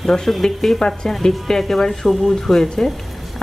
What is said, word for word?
দর্শক দেখতেই পাচ্ছেন, দিকটা একেবারে সবুজ হয়েছে।